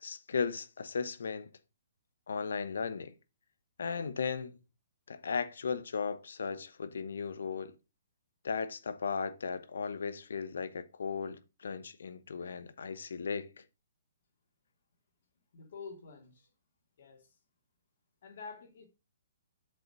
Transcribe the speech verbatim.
skills assessment, online learning, and then the actual job search for the new role. That's the part that always feels like a cold plunge into an icy lake. The cold plunge. Yes. And the application.